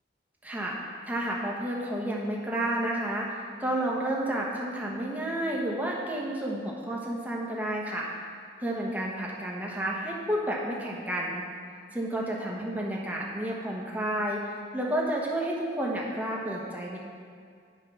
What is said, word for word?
ค่ะถ้าหากว่าเพื่อนเขายังไม่กล้านะคะ ก็ลองเริ่มจากคำถามง่ายๆหรือว่าเกมสุ่มหัวข้อสั้นๆก็ได้ค่ะ เพื่อเป็นการผลัดกันนะคะให้พูดแบบไม่แข่งกัน ซึ่งก็จะทำให้บรรยากาศเนี่ยผ่อนคลาย แล้วก็จะช่วยให้ทุกคนเนี่ยกล้าเปิดใจ